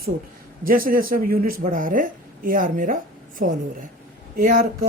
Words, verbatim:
सो जैसे जैसे हम यूनिट्स बढ़ा रहे हैं ए आर मेरा फॉल हो रहा है। ए आर का